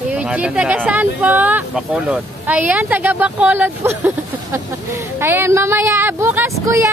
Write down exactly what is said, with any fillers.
Eugene, taga saan po? Bacolod. Ayan, taga Bacolod po. Ayan, mamaya, bukas kuya.